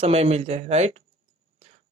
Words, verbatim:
समय मिल जाए, राइट।